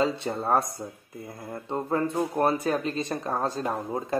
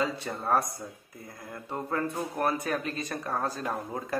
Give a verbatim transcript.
जला सकते हैं। तो फ्रेंड्स वो कौन सी एप्लीकेशन कहाँ से डाउनलोड कर